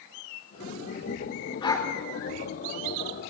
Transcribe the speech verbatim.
(no speech)